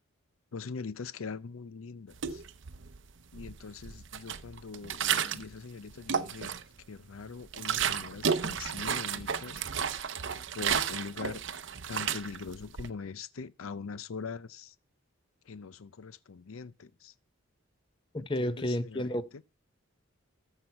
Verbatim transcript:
dos señoritas que eran muy lindas. Y entonces yo cuando vi a esa señorita, yo dije, qué raro una señora que así de muchas por un lugar tan peligroso como este a unas horas que no son correspondientes. Ok, ok, ¿Entiendes, entiendo. señormente?